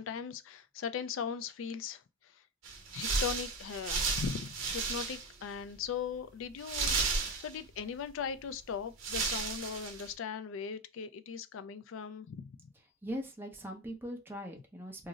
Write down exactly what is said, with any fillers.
Sometimes certain sounds feels hypnotic, uh, hypnotic. And so, did you? So, did anyone try to stop the sound or understand where it, ca- it is coming from? Yes, like some people tried, you know,